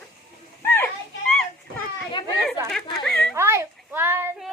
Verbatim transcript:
Okay, one.